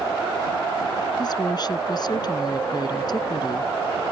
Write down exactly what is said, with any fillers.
This worship was certainly of great antiquity.